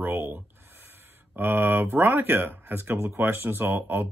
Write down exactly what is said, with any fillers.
role. Uh, Veronica has a couple of questions I'll, I'll